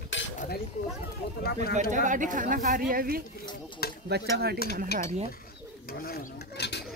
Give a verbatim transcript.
बच्चा पार्टी खाना खा रही है अभी, बच्चा पार्टी खाना खा रही है।